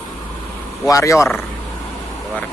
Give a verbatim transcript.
Warrior.